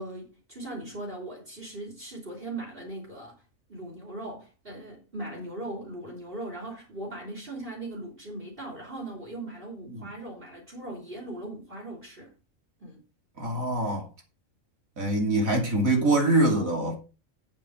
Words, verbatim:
呃，就像你说的，我其实是昨天买了那个卤牛肉，呃，买了牛肉卤了牛肉，然后我把那剩下那个卤汁没倒，然后呢，我又买了五花肉，买了猪肉也卤了五花肉吃。嗯。哦，哎，你还挺会过日子的哦。